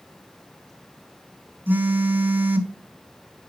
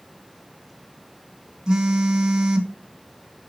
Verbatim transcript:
(no speech)